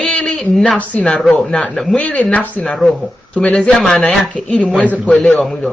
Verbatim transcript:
mwili, nafsi na roho na, na mwili, nafsi na roho. Tumeelezea maana yake ili muweze kuelewa mwili